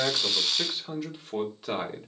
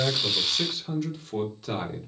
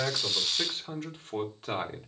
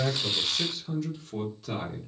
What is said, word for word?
of a six hundred foot tide.